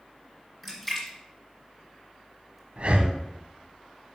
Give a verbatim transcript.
(no speech)